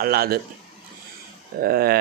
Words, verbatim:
அல்லாது